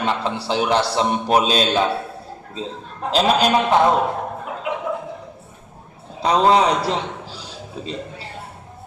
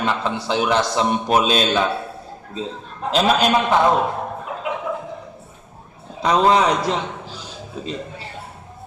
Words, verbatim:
makan sayur asam polela. Emang emang tahu? Tahu aja. Begitu.